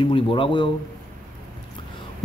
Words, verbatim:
질문이 뭐라고요?